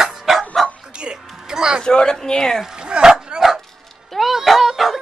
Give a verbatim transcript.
Go get it. Come on. Throw it up in the air. Come on, throw it. Throw it, throw it.